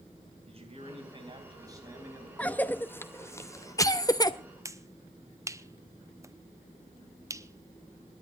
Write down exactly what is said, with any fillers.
Did you hear anything after the slamming of the door?